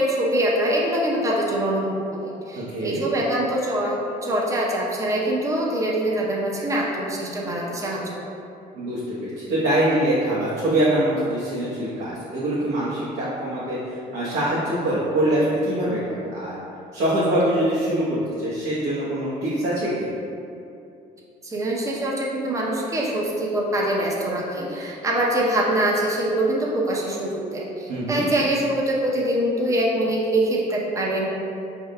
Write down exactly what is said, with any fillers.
ছবি আঁকা এগুলো কিন্তু তাদের জন্য অনুভূতি। ওকে। এইসব একান্ত চ চর্চা চাপ ছাড়াই কিন্তু ধীরে, ধীরে তাদের কাছে না আত্মবিশ্বাসটা বাড়াতে সাহায্য করে। বুঝতে পেরেছি। তো ডায়েরি লেখা বা ছবি আঁকার মতো যে সৃজনশীল কাজ, এগুলো কি মানসিক চাপ কমাতে আ সাহায্য করে? করলে আসলে কিভাবে করে? আর সহজভাবে যদি শুরু করতে চাই, সের জন্য কোনো টিপস আছে কি? সৃজনশীল চর্চা কিন্তু মানুষকে স্বস্তিকর কাজে ব্যস্ত রাখে। আবার যে ভাবনা আছে সেগুলো কিন্তু প্রকাশের সুযোগ দেয়। হুম, তাই হুম। চাইলে শুরুতে প্রতিদিন দুই এক মিনিট লিখে দিতে পারেন।